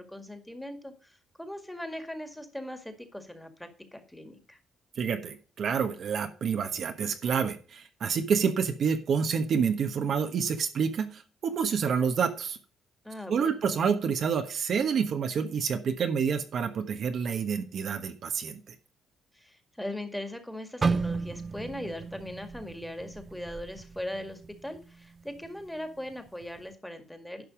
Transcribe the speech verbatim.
el consentimiento. ¿Cómo se manejan esos temas éticos en la práctica clínica? Fíjate, claro, la privacidad es clave, así que siempre se pide consentimiento informado y se explica cómo se usarán los datos. Ah, Solo el ok. personal autorizado accede a la información y se aplican medidas para proteger la identidad del paciente. Sabes, me interesa cómo estas tecnologías pueden ayudar también a familiares o cuidadores fuera del hospital. ¿De qué manera pueden apoyarles para entender